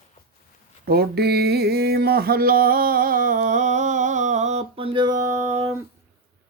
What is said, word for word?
ਢੋਡੀ ਮਹਲਾ ਪੰਜਵਾ।